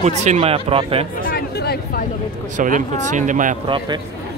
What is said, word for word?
puțin mai aproape. Să vedem puțin de mai aproape.